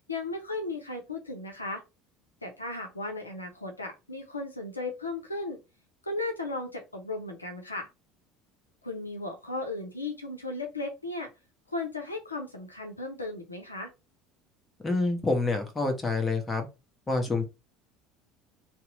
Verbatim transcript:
ยังไม่ค่อยมีใครพูดถึงนะคะ แต่ถ้าหากว่าในอนาคตอะมีคนสนใจเพิ่มขึ้น ก็น่าจะลองจัดอบรมเหมือนกันค่ะ คุณมีหัวข้ออื่นที่ชุมชนเล็กๆเนี่ยควรจะให้ความสำคัญเพิ่มเติมอีกไหมคะ อืมผมเนี่ยเข้าใจเลยครับว่าชุม